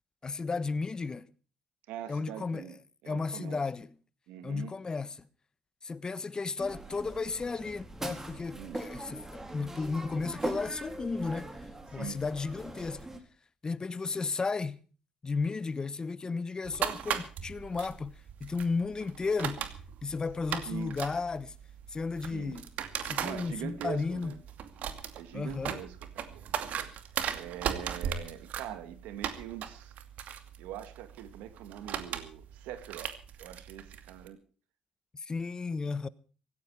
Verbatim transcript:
A cidade de Midgard É a é onde cidade come... de, é onde uma começa. cidade, é onde Uhum. começa. Você pensa que a história toda vai ser ali, né? Porque é, você- no, no começo aquilo lá é só um mundo, né? Uma Sim. cidade gigantesca. De repente você sai de Midgard, você vê que a Midgard é só um pontinho no mapa e tem um mundo inteiro. E você vai para os outros Sim. lugares, você anda de. Sim. Você tem Não, é um gigantesco, submarino. né? É Aham. gigantesco, cara. É, e, cara, e também tem um dos. Eu acho que aquele. Como é que é o nome do Sephiroth? Eu achei esse cara. Sim, aham.